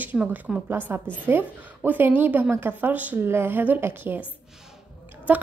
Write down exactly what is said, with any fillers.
كيما قلت لكم البلاصه بزاف، وثاني باه ما نكثرش هذو الاكياس.